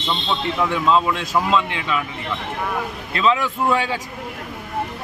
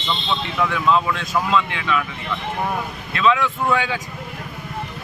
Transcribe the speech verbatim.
সম্পত্তি তাদের মা বোনের সম্মান নিয়ে টানাটানি হয়। এবারেও শুরু হয়ে গেছে।